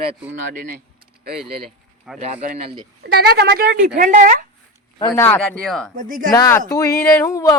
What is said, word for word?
તું ના દે ને એ લે લે રાગરે નાલ દે દાદા તમારા જોડે ડિફેન્ડર હે ના ના તું ઈ ને હું